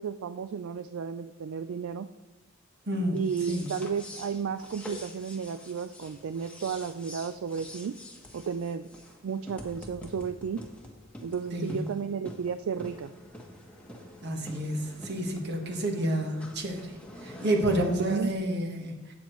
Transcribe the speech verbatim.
ser famoso y no necesariamente tener dinero. Mm, y sí. Tal vez hay más complicaciones negativas con tener todas las miradas sobre ti o tener mucha atención sobre ti. Entonces sí, yo también elegiría ser rica. Así es, sí, sí, creo que sería chévere. Y ahí podríamos eh,